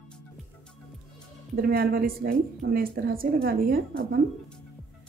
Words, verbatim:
दरमियान वाली सिलाई हमने इस तरह से लगा ली है। अब हम